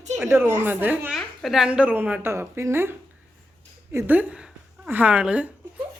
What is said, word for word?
ഒരു റൂം. അത് രണ്ട് റൂം കേട്ടോ. പിന്നെ ഇത് ഹാള്,